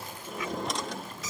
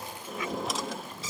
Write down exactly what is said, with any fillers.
(no speech)